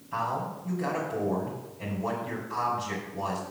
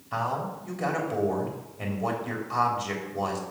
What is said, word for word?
how you got aboard and what your object was.